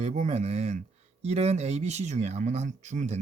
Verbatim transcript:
해보면은 일은 A, B, C 중에 아무나 한 주면 된다.